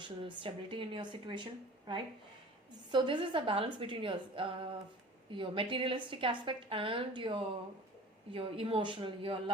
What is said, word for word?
stability in your situation, right? So this is a balance between your uh, your materialistic aspect and your your emotional, your